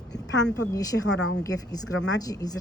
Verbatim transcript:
Pan podniesie chorągiew i zgromadzi Izrael.